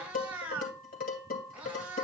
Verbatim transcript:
(no speech)